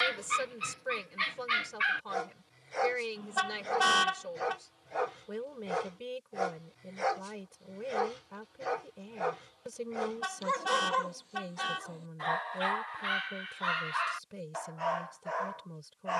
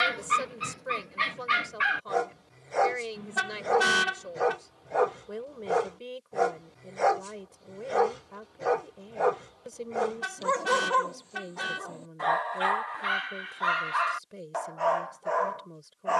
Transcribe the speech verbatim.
with a sudden spring and flung himself upon him, carrying his knife over his shoulders. We'll make a big one and fly it way up in the air. Simon sat down his face that someone with all powerful traversed space and reached the utmost corner